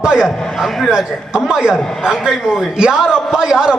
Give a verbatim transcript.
அப்பா யார்? அம்பிராஜன். அம்மா யார்? அங்கை மோகினி. யார் அப்பா யார்